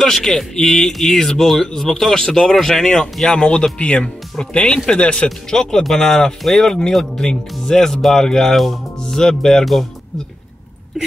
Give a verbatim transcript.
trške i, i zbog, zbog toga što se dobro ženio, ja mogu da pijem protein pedeset, chocolate banana, flavored milk drink, Zez Bar, Z Bergov.